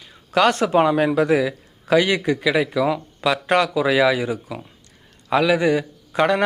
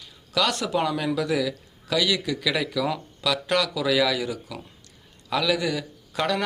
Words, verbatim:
காசு பணம் என்பது கைக்கு கிடைக்கும், பற்றாக்குறையாக இருக்கும், அல்லது கடனாக